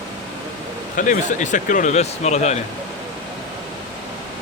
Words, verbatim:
خليهم يسكرونه بس مرة ثانية.